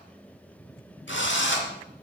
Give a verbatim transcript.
(no speech)